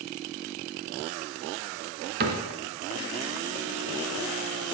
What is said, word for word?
(no speech)